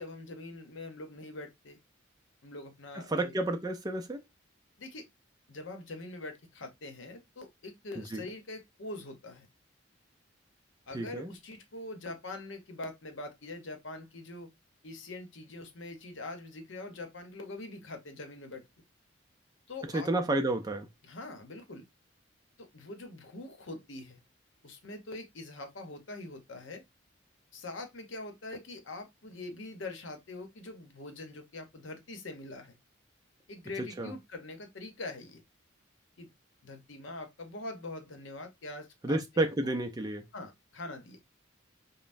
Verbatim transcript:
जब हम ज़मीन में हम लोग नहीं बैठते, हम लोग अपना अ, फ़र्क क्या पड़ता है इससे वैसे? देखिए, जब आप ज़मीन में बैठ के खाते हैं, तो एक जी, शरीर का एक पोज़ होता है। ठीक अगर है। उस चीज़ को जापान में की बात में बात की जाए, जापान की जो एशियन चीज़ें, उसमें ये चीज़ आज भी ज़िक्र है और जापान के लोग अभी भी खाते हैं ज़मीन में बैठ के। तो अच्छा आप इतना फ़ायदा होता है। हाँ, बिल्कुल। तो वो जो भूख होती है, उसमें तो एक इज़ाफ़ा होता ही होता है। साथ में क्या होता है कि आप ये भी दर्शाते हो कि जो भोजन जो कि आपको धरती से मिला है, एक अच्छा, अच्छा। ग्रैटिट्यूड करने का तरीका है ये, कि धरती माँ आपका बहुत-बहुत धन्यवाद कि आज आपने हम रिस्पेक्ट लोग को देने के लिए। हाँ, खाना दिए।